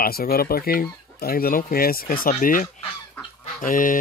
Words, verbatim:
Agora, para quem ainda não conhece, quer saber, é...